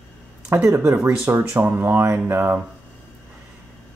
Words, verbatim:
I did a bit of research online uh,